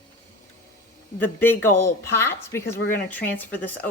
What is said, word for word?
the big old pots because we're going to transfer this over.